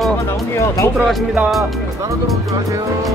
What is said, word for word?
잠깐 나오세요. 못 들어가십니다. 따라 들어오지 마세요.